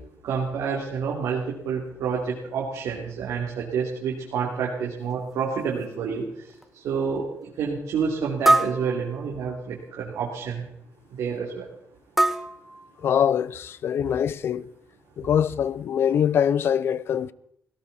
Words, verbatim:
compares you know multiple project options and suggest which contract is more profitable for you. So you can choose from that as well. You know you have like an option there as well. Wow, it's very nice thing because some, many times I get confused